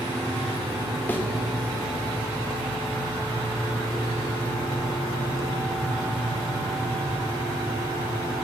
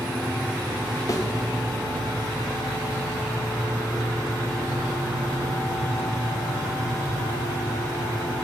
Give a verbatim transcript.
(no speech)